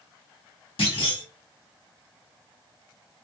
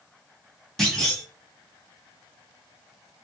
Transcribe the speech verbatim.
(no speech)